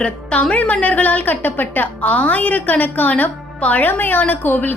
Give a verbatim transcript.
தமிழ் மன்னர்களால் கட்டப்பட்ட ஆயிரக்கணக்கான பழமையான கோவில்